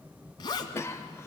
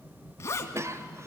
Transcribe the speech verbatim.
(no speech)